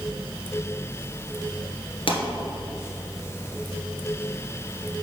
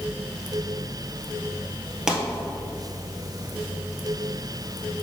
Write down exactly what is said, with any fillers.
(no speech)